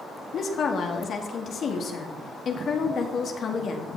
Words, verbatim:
Miss Carlyle is asking to see you, sir. And Colonel Bethels come again.